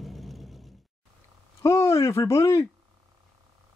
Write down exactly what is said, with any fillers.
Hi, everybody.